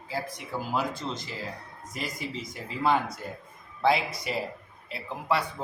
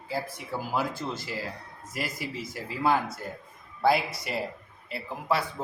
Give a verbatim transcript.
capsicum મરચું છે, JCB છે, વિમાન છે, બાઇક છે, એ કંપાસ